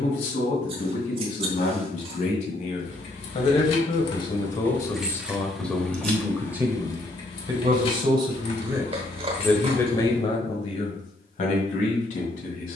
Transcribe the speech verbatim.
We saw that the wickedness of man was great in the earth, and that every purpose and the thoughts of his heart was only evil continually. It was a source of regret that he had made man on the earth, and it grieved him to his